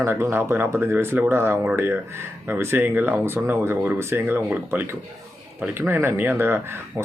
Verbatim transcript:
நாற்பது நாற்பத்தஞ்சு வயசில் கூட அவங்களுடைய விஷயங்கள், அவங்க சொன்ன ஒரு விஷயங்கள் உங்களுக்கு பலிக்கும். பலிக்கும்னா என்ன, நீ அந்த